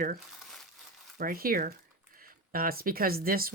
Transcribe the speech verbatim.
here, right here. Uh, it's because this